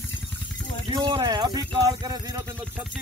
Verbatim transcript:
Pure है। अभी call करें जीरो तीन सौ छत्तीस